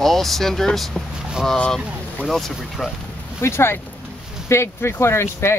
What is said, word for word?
all cinders. Um, what else have we tried? We tried big three-quarter inch bag.